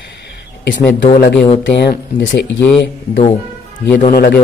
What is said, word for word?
इसमें दो लगे होते हैं, जैसे ये दो, ये दोनों लगे